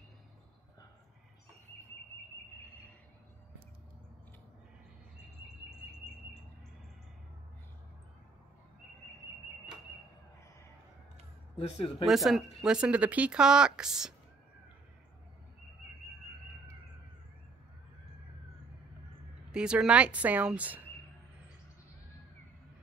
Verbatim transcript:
Listen to the peacock. Listen, listen to the peacocks. These are night sounds.